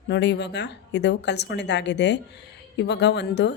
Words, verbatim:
ನೋಡಿ ಇವಾಗ ಇದು ಕಲಿಸ್ಕೊಂಡಿದ್ದಾಗಿದೆ. ಇವಾಗ ಒಂದು